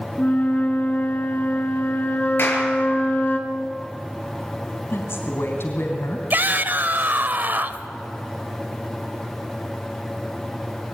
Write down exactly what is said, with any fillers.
That's the way to win her.